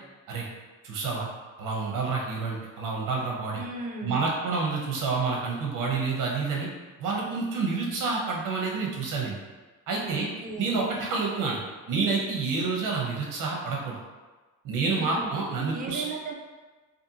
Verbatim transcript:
"అరే! చూసావా అలా ఉండాలిరా హీరోయిన్‌కి, అలా ఉండాలిరా బాడీ. హ్మ్. మనకు కూడా ఉంది చూసావా మనకంటూ బాడీ లేదు" అది ఇది అని వాళ్ళు కొంచెం నిరుత్సాహపడడం అనేది నేను చూసానండి. అయితే ఓకే. నేను ఒకటే అనుకున్నాను. నేనైతే ఏ రోజు అలా నిరుత్సాహపడకూడదు. నేను హ్మ్. మాత్రం నన్ను ఏ చూసి విధంగా?